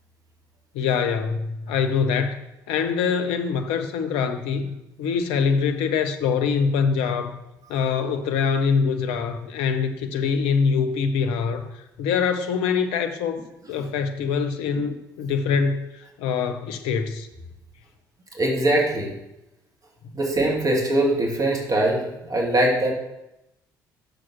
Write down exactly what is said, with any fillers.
Yeah, yeah, I know that. And uh, in Makar Sankranti, we celebrated as Lohri in Punjab, uh, Uttarayan in Gujarat, and Khichdi in U P, Bihar. There are so many types of uh, festivals in different uh, states. Exactly. The same festival, different style. I like that.